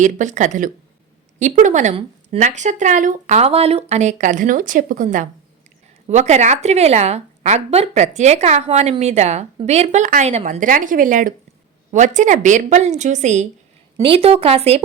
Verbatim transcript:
బీర్బల్ కథలు. ఇప్పుడు మనం నక్షత్రాలు ఆవాలు అనే కథను చెప్పుకుందాం. ఒక రాత్రివేళ అక్బర్ ప్రత్యేక ఆహ్వానం మీద బీర్బల్ ఆయన మందిరానికి వెళ్ళాడు. వచ్చిన బీర్బల్ని చూసి, నీతో కాసేపు